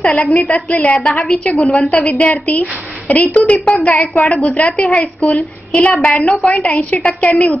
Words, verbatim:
संलग्नित असलेल्या दहावीचे गुणवंत विद्यार्थी रितू दीपक गायकवाड गुजराती हायस्कूल हिला ब्याण्णव पॉईंट ऐंशी टक्क्यांनी